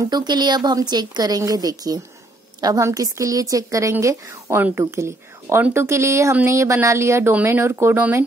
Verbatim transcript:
To के लिए अब हम चेक करेंगे। देखिए अब हम किसके लिए चेक करेंगे, ऑन टू के लिए। ऑन टू के लिए हमने ये बना लिया डोमेन और कोडोमेन।